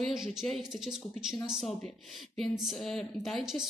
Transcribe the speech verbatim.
życie i chcecie skupić się na sobie. Więc dajcie